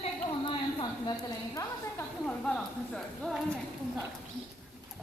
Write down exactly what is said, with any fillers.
Legg hånda en centimeter lenger fram og sjekk at du holder balansen sjøl. Så har du en kontakt.